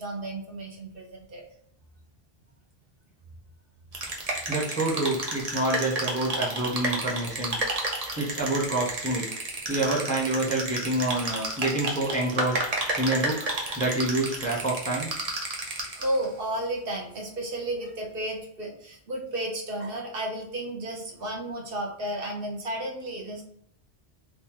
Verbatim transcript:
on the information presented. That's so true. It's not just about absorbing information. It's about processing it. Do you ever find yourself getting on, uh, getting so engrossed in a book that you lose track of time? Oh, all the time, especially with a page, good page turner. I will think just one more chapter, and then suddenly the